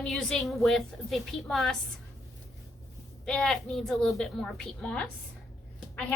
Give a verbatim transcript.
I'm using with the peat moss. That needs a little bit more peat moss.